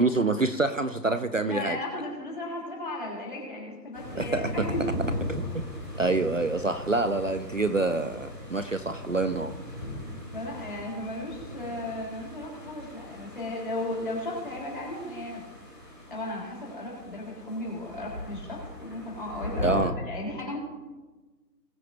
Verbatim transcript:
فلوس ومفيش صحة مش هتعرفي تعملي لا حاجة. اخد الفلوس اروح اصرفها على العلاج يعني استفدت ايه؟ ايوه ايوه صح، لا لا لا انت كده ماشية صح، الله ينور. فلا يعني هو ملوش ملوش علاقة خالص، لا بس لو لو شخص هيبعد عني يعني طبعا على حسب قرب درجة حبي وقرب للشخص ممكن اه اوافق اه يعني دي حاجة